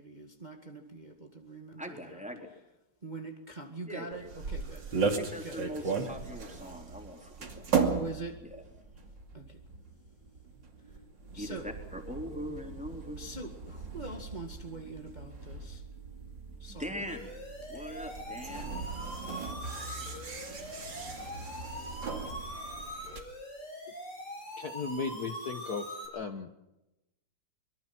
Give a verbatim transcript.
is not going to be able to remember. I got it, I got it. When it comes, you yeah. got it? Okay, good. Left, take good. one. Song. I won't forget that. Oh, is it? Yeah. Okay. Either so, that or over and over. So, who else wants to weigh in about this? Song? Dan! What up, Dan? Kind of made me think of um,